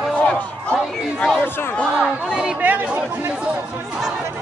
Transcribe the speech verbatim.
On est libéré.